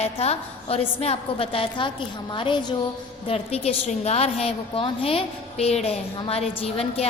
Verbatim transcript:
था और इसमें आपको बताया था कि हमारे जो धरती के श्रृंगार हैं वो कौन है, पेड़ हैं। हमारे जीवन के